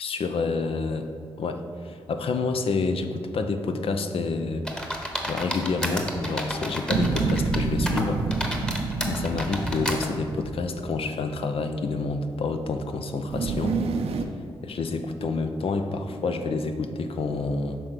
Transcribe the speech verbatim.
Sur, euh, ouais. Après, moi, c'est, j'écoute pas des podcasts euh, régulièrement. Genre, c'est- j'ai pas des podcasts que je vais suivre. Mais ça m'arrive de lancer des podcasts quand je fais un travail qui demande pas autant de concentration. Et je les écoute en même temps et parfois je vais les écouter quand